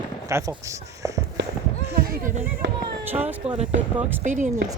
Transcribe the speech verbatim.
Guy Fawkes. Charles bought a big box. Speedy and